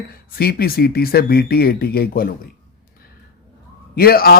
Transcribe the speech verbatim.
C P C T से B T A T के equal हो गई। ये आप